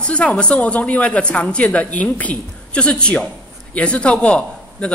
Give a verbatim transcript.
事实上，我们生活中另外一个常见的饮品就是酒，也是透过那个